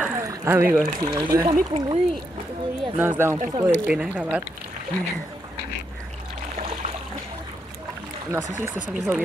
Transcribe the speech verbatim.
Amigos, sí, ¿verdad? Y me pongo de... Nos da un poco de pena grabar. No sé si está saliendo bien.